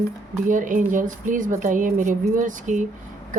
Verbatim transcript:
dear angels, please बताइए मेरे viewers की